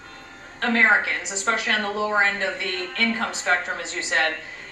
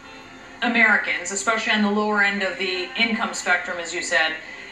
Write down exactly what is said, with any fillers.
Americans, especially on the lower end of the income spectrum, as you said,